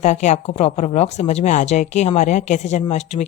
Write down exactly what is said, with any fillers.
ताकि आपको proper vlog समझ में आ जाए कि हमारे यहाँ कैसे जन्माष्टमी